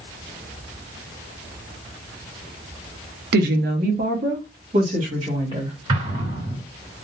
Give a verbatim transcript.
"Did you know me, Barbara?" was his rejoinder.